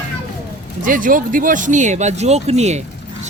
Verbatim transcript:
যে যোগ দিবস নিয়ে বা যোগ নিয়ে